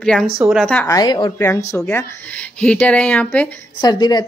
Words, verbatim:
प्रियांक सो रहा था, आए और प्रियांक सो गया। हीटर है यहाँ पे, सर्दी रहती